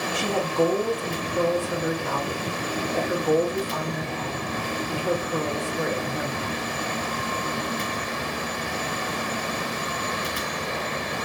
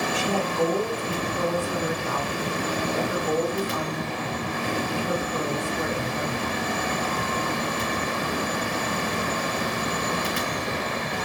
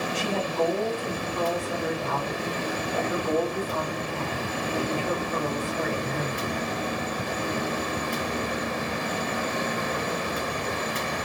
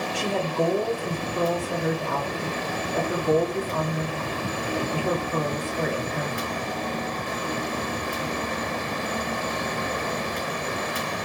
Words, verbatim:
She had goals and still set her out that her goal was on her path, and her pearls were in her hand.